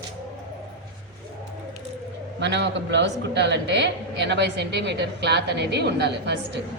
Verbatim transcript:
మనం ఒక బ్లౌజ్ కుట్టాలంటే ఎనభై సెంటీమీటర్ క్లాత్ అనేది ఉండాలి ఫస్ట్.